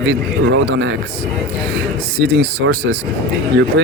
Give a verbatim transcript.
with Road on X. Seeding sources: Ukraine